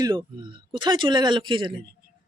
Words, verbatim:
কোথায় চলে গেল কে জানে।